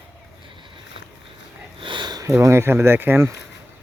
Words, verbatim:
এবং এখানে দেখেন